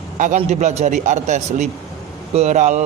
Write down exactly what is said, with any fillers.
akan dipelajari artes liberal